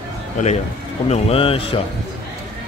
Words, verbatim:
Olha aí, ó. Comer um lanche, ó.